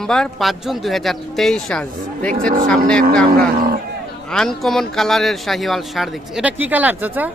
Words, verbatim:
Number পাঁচ June দুই হাজার তেইশ আজ দেখছেন সামনে একটা আমরা আনকমন কালারের শাহিওয়াল ষাঁড় দেখছি। এটা কি কালার চাচা?